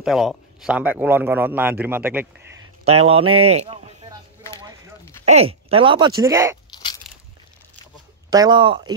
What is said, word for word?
telo sampai kulon kono nandir mate klik telone. Eh, telo apa jenenge? Telo